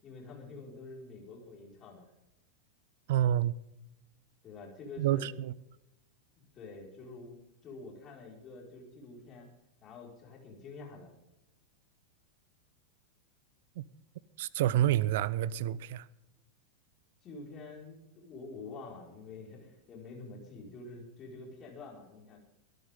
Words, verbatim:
因为他们用的都是美国口音唱的，嗯，对吧？这个都是，是对，就是就是我看了一个就是纪录片，然后就还挺惊讶的。叫什么名字啊？那个纪录片？纪录片我我忘了，因为也没怎么记，就是对这个片段嘛。你看，